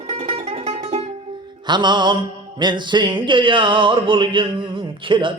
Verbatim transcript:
hamon men senga yor bo'lgim keladi.